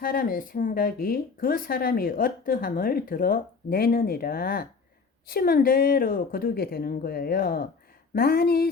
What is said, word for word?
사람의 생각이 그 사람이 어떠함을 드러내느니라. 심은 대로 거두게 되는 거예요. 많이